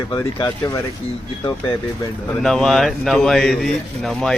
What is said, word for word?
ਪਤਾ ਨਹੀਂ ਕਾਚੇ ਮਾਰੇ ਕੀ ਕਿਤੋਂ ਪੈ ਪੈ ਬੈਂਡ ਨਵਾਂ ਨਵਾਂ ਏਰੀ ਨਵਾਂ